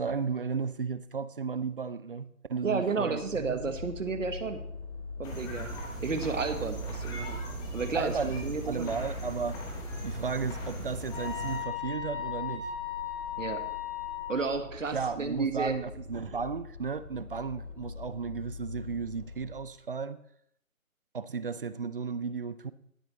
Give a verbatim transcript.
sagen, du erinnerst dich jetzt trotzdem an die Bank, ne? Ja, genau, das ist ja das. Das funktioniert ja schon. Vom Ding her. Ich bin so albern, was du machst. Aber klar, es funktioniert allemal, aber die Frage ist, ob das jetzt sein Ziel verfehlt hat oder nicht. Ja. Oder auch krass, ja, wenn die sagen, das ist eine Bank, ne? Eine Bank muss auch eine gewisse Seriosität ausstrahlen. Ob sie das jetzt mit so einem Video tut,